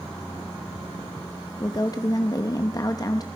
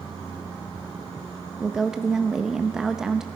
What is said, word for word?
We'll go to the young lady and bow down to